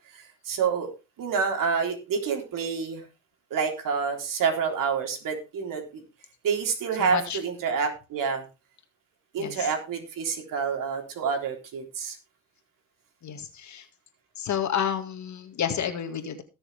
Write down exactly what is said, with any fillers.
So, you know, uh, they can play like uh, several hours, but, you know, they still Too have to much. interact, yeah, Yes. interact with physical uh, to other kids. Yes. So um yes, I agree with you.